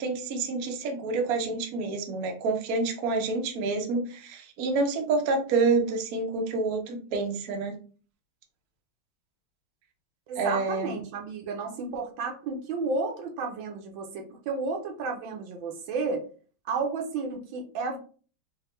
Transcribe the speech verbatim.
tem que se sentir segura com a gente mesmo, né, confiante com a gente mesmo, e não se importar tanto, assim, com o que o outro pensa, né. Eh Exatamente, amiga, não se importar com o que o outro está vendo de você, porque o outro está vendo de você algo assim que é